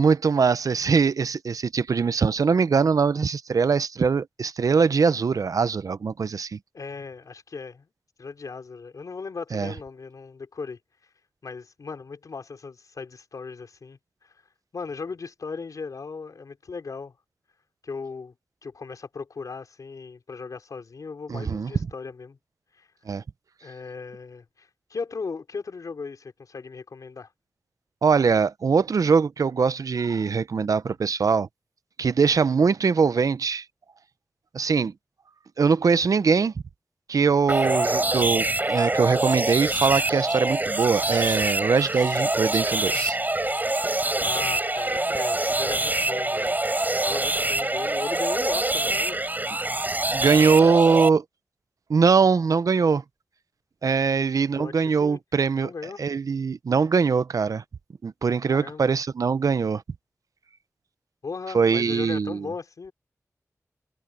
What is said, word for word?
Muito massa esse, esse, esse tipo de missão. Se eu não me engano, o nome dessa estrela é Estrela, Estrela de Azura, Azura, alguma coisa assim. É, acho que é. Estrela de Azura. Eu não vou lembrar também o É, nome, eu não decorei. Mas, mano, muito massa essas side stories assim. Mano, jogo de história em geral é muito legal. Que eu, que eu começo a procurar assim pra jogar sozinho, eu vou mais nos uhum, de história mesmo. é. É, Que outro, que outro jogo aí você consegue me recomendar? Olha, um outro jogo que eu gosto de recomendar para o pessoal, que deixa muito envolvente, assim, eu não conheço ninguém que eu, que eu, é, que eu recomendei e falar que a história é muito boa. É Red Dead Redemption dois. Ah, cara, é, esse jogo é muito bom, mano. Fala muito bem dele. Ele ganhou o Oscar, não ganhou? Ganhou. Não, não ganhou. É, ele não Eu acho que ganhou o sim. Não prêmio. ganhou? Ele não ganhou, cara. Por incrível que Caramba. pareça, não ganhou. Porra, mas o jogo era tão Foi. bom assim.